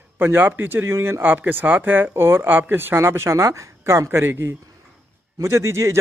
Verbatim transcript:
Punjab teacher union आपके साथ है और आपके शाना बशाना काम करेगी। मुझे दीजिए